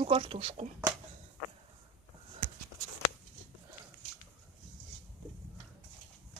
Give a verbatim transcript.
картошку.